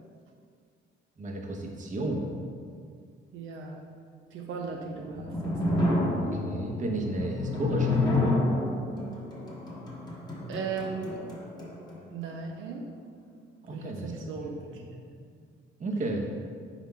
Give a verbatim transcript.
Meine Position? Ja, die Rolle, die du hast. Okay. Bin ich 'ne historische Figur? Ähm, nein. Auch Würde ich jetzt nicht keine. so Okay.